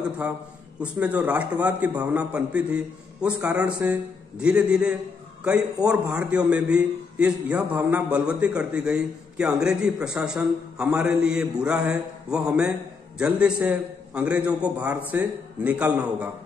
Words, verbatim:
था उसमें जो राष्ट्रवाद की भावना पनपी थी, उस कारण से धीरे धीरे कई और भारतीयों में भी इस यह भावना बलवती करती गई कि अंग्रेजी प्रशासन हमारे लिए बुरा है, वो हमें जल्दी से अंग्रेजों को भारत से निकालना होगा।